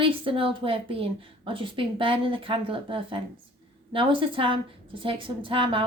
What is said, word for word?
At least an old way of being, or just been burning the candle at both ends. Now is the time to take some time out